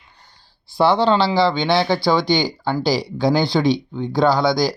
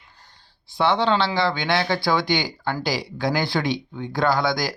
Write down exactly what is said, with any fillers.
సాధారణంగా వినాయక చవితి అంటే గణేశుడి విగ్రహాలదే